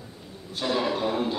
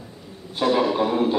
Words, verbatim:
صدر قانون